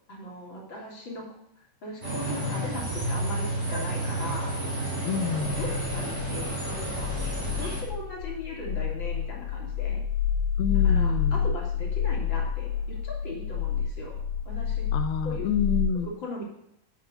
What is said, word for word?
あの、私のこ私コーヒー食べた後ってあんまり好きじゃないから、うんうん。どっちかにして、なんか、どっちも同じに見えるんだよね、みたいな感じで。うだから、アドん。バイスできないんだって言っちゃっていいと思うんですよ。私、こうああ、ういう服ん。好み